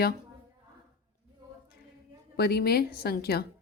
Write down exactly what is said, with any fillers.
परी में संख्या